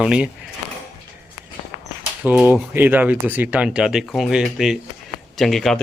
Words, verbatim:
ਆਉਣੀ ਹੈ। ਸੋ ਇਹਦਾ ਵੀ ਤੁਸੀਂ ਢਾਂਚਾ ਦੇਖੋਗੇ ਤੇ ਚੰਗੇ ਕੱਦ